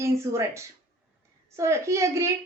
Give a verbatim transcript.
in Surat. So he agreed.